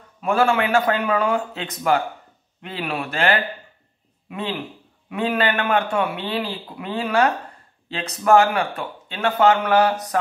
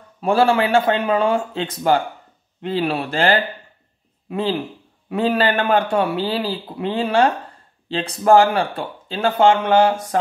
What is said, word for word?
முதல்ல நம்ம என்ன ஃபைண்ட் பண்ணணும் x bar we know that mean mean னா என்னமா அர்த்தம் mean mean னா x bar னு அர்த்தம் என்ன ஃபார்முலா